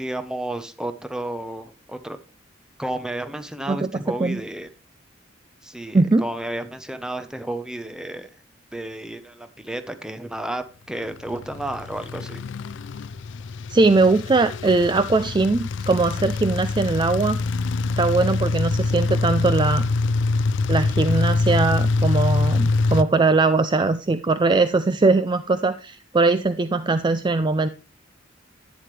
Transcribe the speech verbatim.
digamos, otro, otro, como me habías mencionado otro este hobby pasatiempo. de, sí, Ujú. como me habías mencionado este hobby de, de ir a la pileta, que es nadar, que te gusta nadar o algo así. Sí, me gusta el aqua gym, como hacer gimnasia en el agua. Está bueno porque no se siente tanto la, la gimnasia como, como fuera del agua. O sea, si corres o si haces más cosas, por ahí sentís más cansancio en el momento.